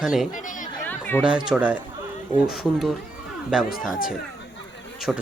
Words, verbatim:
এখানে ঘোড়ায় চড়ায় ও সুন্দর ব্যবস্থা আছে। ছোট